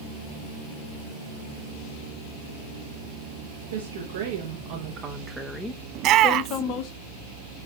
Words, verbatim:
Mister Graham, on the contrary, spent almost